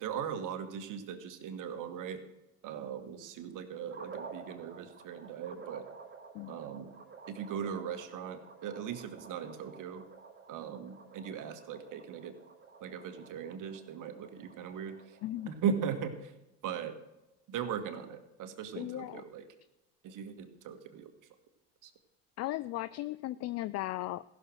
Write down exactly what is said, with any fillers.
there are a lot of dishes that just in their own right uh, will suit like a like a vegan or a vegetarian diet, but um, if you go to a restaurant, at least if it's not in Tokyo, um, and you ask like, hey, can I get like a vegetarian dish? They might look at you kind of weird, but they're working on it, especially in yeah. Tokyo. Like if you hit Tokyo, you'll be fine. So. I was watching something about